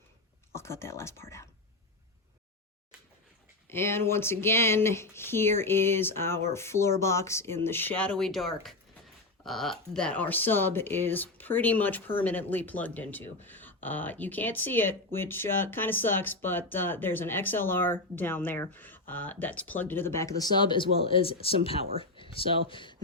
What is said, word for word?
I'll cut that last part out. And once again, here is our floor box in the shadowy dark uh, that our sub is pretty much permanently plugged into. Uh, you can't see it, which uh, kind of sucks, but uh, there's an X L R down there uh, that's plugged into the back of the sub, as well as some power. So